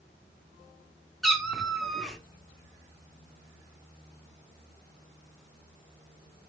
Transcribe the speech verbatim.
(no speech)